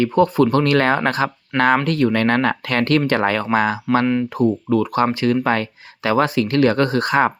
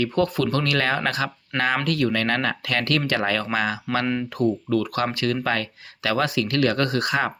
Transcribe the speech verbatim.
พวกฝุ่นพวกนี้แล้วนะครับน้ำที่อยู่ในนั้นอ่ะแทนที่มันจะไหลออกมามันถูกดูดความชื้นไปแต่ว่าสิ่งที่เหลือก็คือคราบ